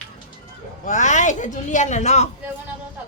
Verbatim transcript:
ว้ายแต่ทุเรียนน่ะเนาะ